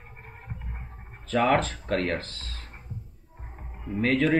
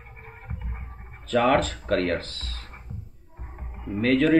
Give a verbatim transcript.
charge carriers. Majority